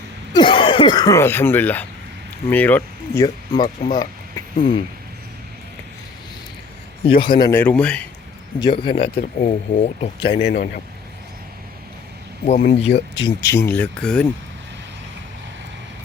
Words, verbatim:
อัลฮัมดุลิลละห์มีรถเยอะมากๆเยอะขนาดไหนรู้ไหมเยอะขนาดจะโอ้โหตกใจแน่นอนครับว่ามันเยอะจริงๆเหลือเกิน